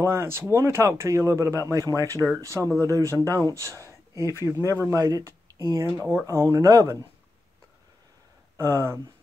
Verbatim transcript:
Alliance, I want to talk to you a little bit about making wax dirt, some of the do's and don'ts if you've never made it in or on an oven. Um,